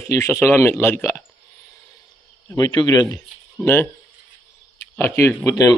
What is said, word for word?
Aqui o estacionamento lá de cá. É muito grande, né? Aqui podemos